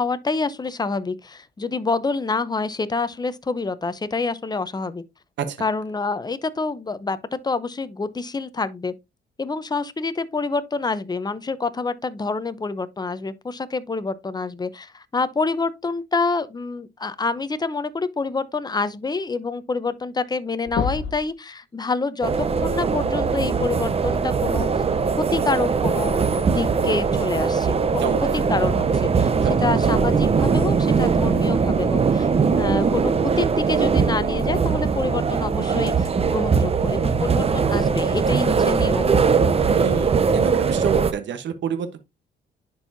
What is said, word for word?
হওয়াটাই আসলে স্বাভাবিক। যদি বদল না হয় সেটা আসলে স্থবিরতা, সেটাই আসলে অস্বাভাবিক। আচ্ছা। কারণ আ এটা তো বা ব্যাপারটা তো অবশ্যই গতিশীল থাকবে এবং সংস্কৃতিতে পরিবর্তন আসবে। মানুষের কথাবার্তার ধরনে পরিবর্তন আসবে, পোশাকে পরিবর্তন আসবে। আ পরিবর্তনটা উম আ আমি যেটা মনে করি পরিবর্তন আসবেই এবং পরিবর্তনটাকে মেনে নেওয়াইটাই ভালো যতক্ষণ না পর্যন্ত এই পরিবর্তনটা কোনো ক্ষতিকারক কোনো দিকে চলে আসছে, কোনো চমৎকার! ক্ষতির কারণ হচ্ছে। সেটা সামাজিকভাবে হোক, সেটা ধর্মীয়ভাবে হোক। আ কোনো ক্ষতির দিকে যদি না নিয়ে যায় তাহলে পরিবর্তন অবশ্যই গ্রহণযোগ্য এবং পরিবর্তন আসবে। এটাই হচ্ছে নিয়ম। বাহ! এই ব্যাপারটা বেশ চমৎকার যে আসলে পরিবর্তন